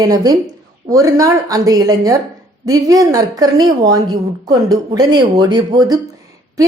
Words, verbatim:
எனவே ஒரு நாள் அந்த இளைஞர் திவ்ய நற்கருணை வாங்கி உட்கொண்டு உடனே ஓடிய போது